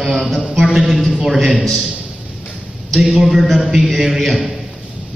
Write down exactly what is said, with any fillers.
uh, that parted into four heads. They covered that big area.